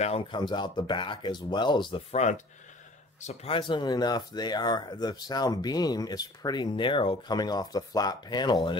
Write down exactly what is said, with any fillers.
Down comes out the back as well as the front. Surprisingly enough, they are the sound beam is pretty narrow coming off the flat panel, and